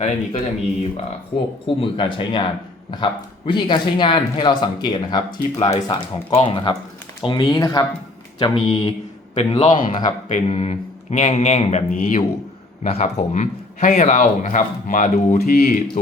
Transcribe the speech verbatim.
และในนี้ก็จะมีคู่คู่มือการใช้งานนะครับวิธีการใช้งานให้เราสังเกตนะครับที่ปลายสายของกล้องนะครับตรงนี้นะครับจะมีเป็นร่องนะครับเป็นแง่งๆแบบนี้อยู่นะครับผมให้เรานะครับมาดูที่ตัว